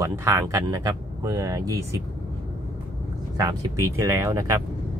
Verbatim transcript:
สวนทางกันนะครับเมื่อยี่สิบ สามสิบปีที่แล้วนะครับ